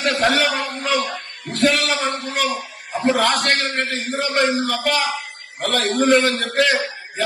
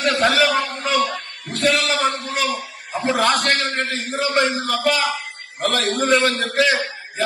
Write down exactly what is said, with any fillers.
చల్లమనుకున్నావు, ముసలల్లం అనుకున్నావు. అప్పుడు రాజశేఖర్ రెడ్డి ఇందిరమ్మ ఇల్లు తప్ప మళ్ళా ఇల్లు లేవని చెప్తే